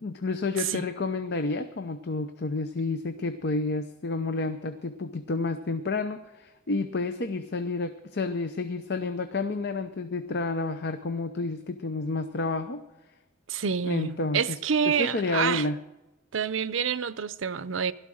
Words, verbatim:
Incluso yo te Sí, recomendaría, como tu doctor ya se dice, que podías, digamos, levantarte un poquito más temprano y puedes seguir, salir a- salir, seguir saliendo a caminar antes de trabajar, como tú dices que tienes más trabajo. sí. Es Entonces, que, esa sería ah, una. también vienen otros temas, ¿no?